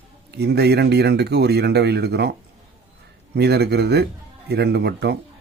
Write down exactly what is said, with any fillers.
இந்த இரண்டு இரண்டுக்கு ஒரு இரண்டை வெளியில் எடுக்கிறோம். மீதம் இருக்கிறது இரண்டு மட்டும்.